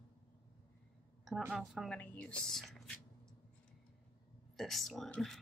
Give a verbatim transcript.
I don't know if I'm going to use this one.